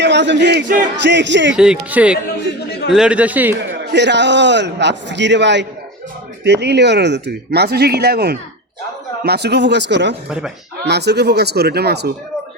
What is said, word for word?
মাসুম শিখ শিখ শিখ শিখ শিখ lady তো শিখ হে রাহুল আস্তে কি রে ভাই তেলি কি করো তুই মাসু শিখ কি লাগুন মাসুকে ফোকাস করো আরে ভাই মাসুকে ফোকাস করো এটা মাসু